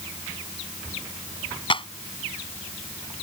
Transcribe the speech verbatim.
(no speech)